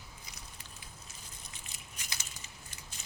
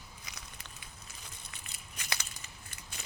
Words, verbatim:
(no speech)